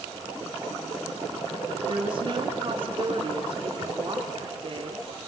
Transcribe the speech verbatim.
There is no possibility of taking off today.